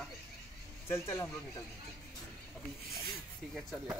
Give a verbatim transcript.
चल चल हम लोग निकलते हैं अभी अभी ठीक है चल यार।